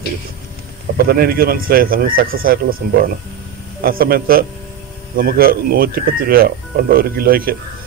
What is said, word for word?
അപ്പം തന്നെ എനിക്ക് മനസ്സിലായി സംഗതി സക്സസ് ആയിട്ടുള്ള സംഭവമാണ്. ആ സമയത്ത് നമുക്ക് നൂറ്റിപ്പത്ത് രൂപ ഉണ്ട് ഒരു കിലോയ്ക്ക്